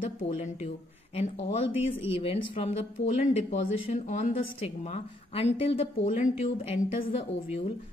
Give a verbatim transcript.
the pollen tube. And all these events from the pollen deposition on the stigma until the pollen tube enters the ovule